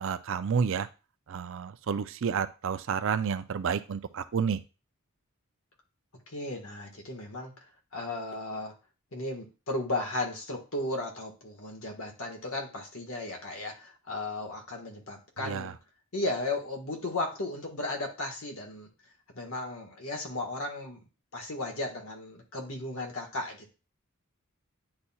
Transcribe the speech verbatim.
eee, kamu ya, eee, solusi atau saran yang terbaik untuk aku nih. Oke, nah jadi memang, eee, ini perubahan struktur ataupun jabatan itu kan pastinya ya, Kak, ya, eee, akan menyebabkan Iya, iya, eee, butuh waktu untuk beradaptasi dan memang ya semua orang pasti wajar dengan kebingungan Kakak gitu.